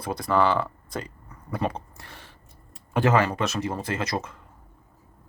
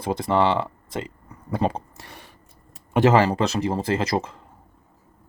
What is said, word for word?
на цей, на кнопку. Одягаємо першим ділом у цей гачок